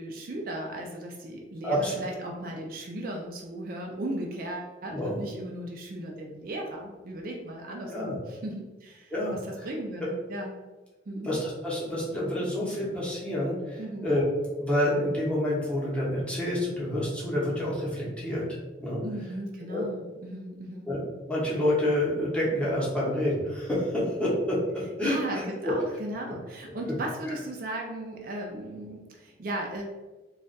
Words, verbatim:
Schüler, also, dass die Lehrer Abs vielleicht auch mal den Schülern zuhören, umgekehrt und Genau. nicht immer nur die Schüler den Lehrern. Überleg mal, andersrum, Ja, was ja. das bringen würde. Ja. Mhm. Was das was was da würde so viel passieren, Mhm. äh, weil in dem Moment, wo du dann erzählst und du hörst zu, da wird ja auch reflektiert, ne? Mhm, Ja. genau. Mhm, mhm. Ja. Manche Leute, äh, denken ja erst beim Reden. Ja, gibt auch, genau. Und was würdest du sagen, ähm, ja, äh